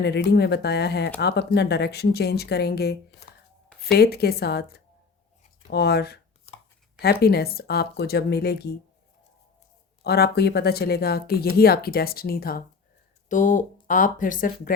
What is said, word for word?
मैंने रीडिंग में बताया है, आप अपना डायरेक्शन चेंज करेंगे फेथ के साथ, और हैप्पीनेस आपको जब मिलेगी और आपको ये पता चलेगा कि यही आपकी डेस्टिनी था, तो आप फिर सिर्फ